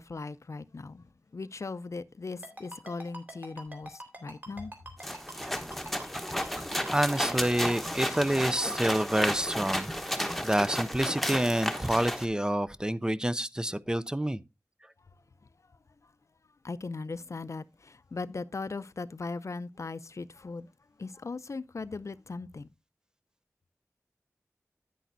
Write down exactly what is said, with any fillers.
flight right now? Which of the, this is calling to you the most right now? Honestly, Italy is still very strong. The simplicity and quality of the ingredients just appeal to me. I can understand that, but the thought of that vibrant Thai street food is also incredibly tempting.